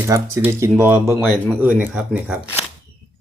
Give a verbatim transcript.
ครับสิได้กินบอเบิ้งไว้มื้ออื่นนี่ครับนี่ครับ